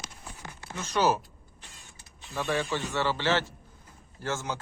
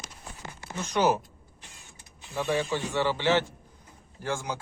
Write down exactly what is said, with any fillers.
Ну що, треба якось заробляти. Я з